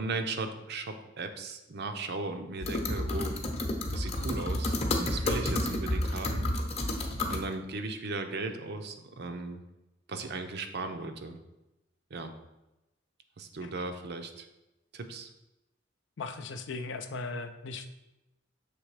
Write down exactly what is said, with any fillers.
Online-Shop-Apps nachschaue und mir denke, oh, das sieht cool aus, das will ich jetzt unbedingt haben. Und dann gebe ich wieder Geld aus, ähm, was ich eigentlich sparen wollte. Ja. Hast du da vielleicht Tipps? Mach dich deswegen erstmal nicht